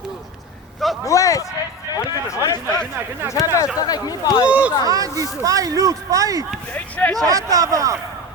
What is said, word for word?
Luis! Luis, sag ich mit bei! Spy, Luke, spy! Shut up!